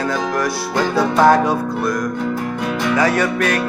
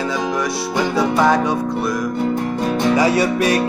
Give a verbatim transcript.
in a bush with a bag of glue. Now you're big